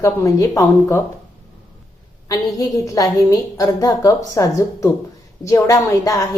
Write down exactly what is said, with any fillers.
Cup म्हणजे पाऊण cup. आणि हे घेतलं आहे मी अर्धा कप साजूक तूप. जेवढा मैदा आहे